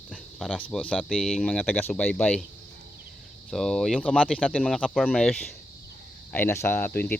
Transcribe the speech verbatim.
para po sa ating mga taga-subaybay. So yung kamatis natin mga ka-farmers ay nasa twenty